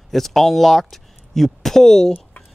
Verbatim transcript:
It's unlocked. You pull